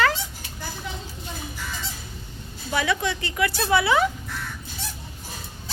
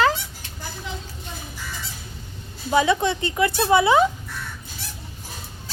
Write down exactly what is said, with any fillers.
বলো কি করছো বলো।